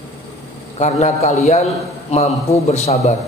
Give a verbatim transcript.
karena kalian mampu bersabar.